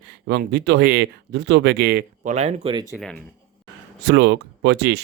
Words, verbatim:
এবং ভীত হয়ে দ্রুত বেগে পলায়ন করেছিলেন। শ্লোক পঁচিশ।